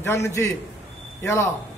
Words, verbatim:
దాని నుంచి ఇలా